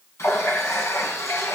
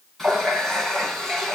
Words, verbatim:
(no speech)